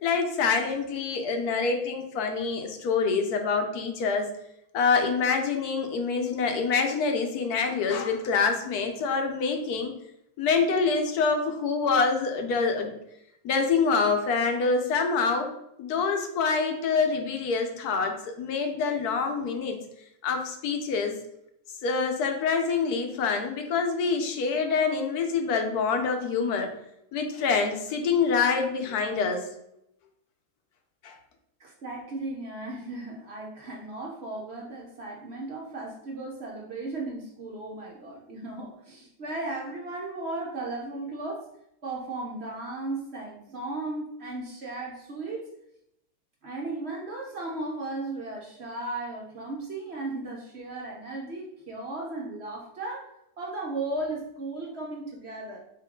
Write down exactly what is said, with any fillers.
like silently uh, narrating funny stories about teachers, uh, imagining imagina- imaginary scenarios with classmates, or making mental list of who was do- dozing off. And uh, somehow those quite uh, rebellious thoughts made the long minutes of speeches su- surprisingly fun because we shared an invisible bond of humor with friends sitting right behind us. Exactly, and I cannot forget the excitement of festival celebration in school. Oh my god, you know, where everyone wore colorful clothes, performed dance, sang songs, and shared sweets. And even though some of us were shy or clumsy, and the sheer energy, chaos, and laughter of the whole school coming together.